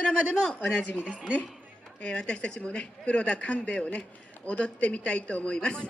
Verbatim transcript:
ドラマでもおなじみですね。えー、私たちもね、黒田官兵衛をね、踊ってみたいと思います。